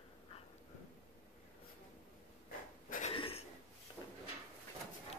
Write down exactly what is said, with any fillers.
(no speech)